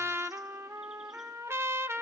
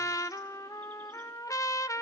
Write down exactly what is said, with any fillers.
(no speech)